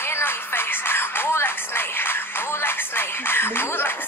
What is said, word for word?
In on your face, move like a snake, move like a snake, move like a